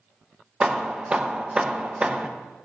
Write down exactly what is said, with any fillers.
(no speech)